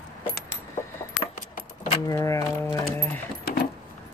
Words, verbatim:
Right.